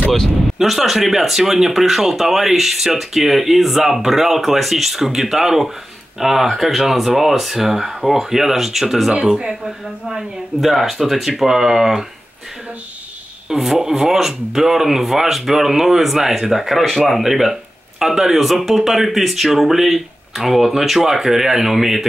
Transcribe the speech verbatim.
Ну что ж, ребят, сегодня пришел товарищ все-таки и забрал классическую гитару. А, как же она называлась? Ох, я даже что-то забыл. Какое-то название. Да, что-то типа... Washburn, Washburn, ну вы знаете, да. Короче, ладно, ребят, отдали ее за полторы тысячи рублей. Вот, но чувак реально умеет